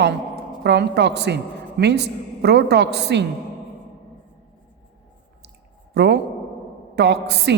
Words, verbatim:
from, from toxin means protoxin. Protoxin.